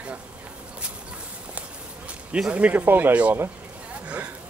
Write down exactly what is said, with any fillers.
Ja. Hier zit de microfoon naar, Johanne.